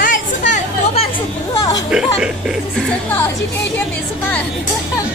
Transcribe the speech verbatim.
爱吃饭多半是不饿，这是真的。今天一天没吃饭。